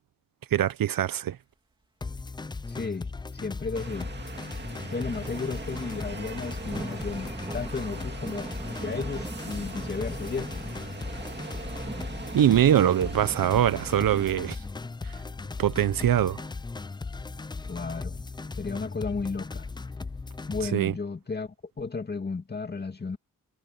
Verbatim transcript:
jerarquizarse. Sí, siempre es así. Entonces, lo más seguro es que sí, habría una discriminación tanto de nosotros como hacia ellos y viceversa, ¿cierto? Y medio lo que pasa ahora, solo que potenciado. Claro, sería una cosa muy loca. Bueno, Sí. yo te hago otra pregunta relacionada.